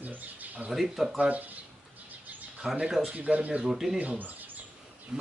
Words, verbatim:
गरीब तबका खाने का उसके घर में रोटी नहीं होगा।